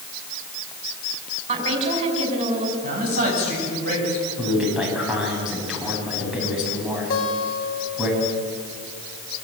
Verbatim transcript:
Rachel had given a little down a side street, raped, polluted by crimes and torn by the bitterest remorse. Where